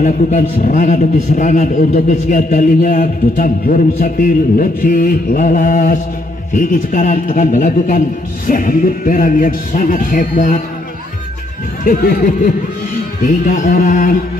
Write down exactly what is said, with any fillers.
Lakukan serangan demi serangan untuk kesekian kalinya. Ducan Burung Sakti Lutfi lolos. Vicky sekarang akan melakukan serang perang yang sangat hebat. Tiga orang